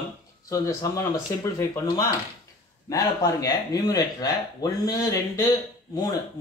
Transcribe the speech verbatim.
So இந்த சம்மை நம்ம simplify பண்ணுமா? மேலே பாருங்கள், நியூமரேட்டரை ஒன்று ரெண்டு மூணு